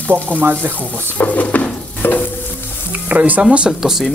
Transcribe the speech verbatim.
poco más de jugos. Revisamos el tocino.